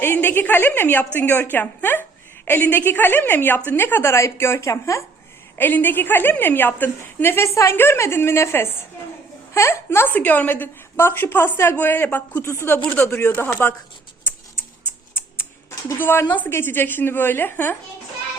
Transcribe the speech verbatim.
Elindeki kalemle mi yaptın Görkem? He? Elindeki kalemle mi yaptın? Ne kadar ayıp Görkem. He? Elindeki kalemle mi yaptın? Nefes sen görmedin mi Nefes? Görmedim. He? Nasıl görmedin? Bak şu pastel boyayla bak, kutusu da burada duruyor daha bak. Bu duvar nasıl geçecek şimdi böyle? He?